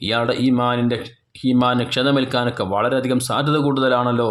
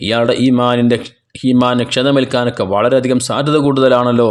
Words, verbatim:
ഇയാളുടെ ഈമാനിൻ്റെ ഈമാന് ക്ഷതമേൽക്കാനൊക്കെ വളരെയധികം സാധ്യത കൂടുതലാണല്ലോ.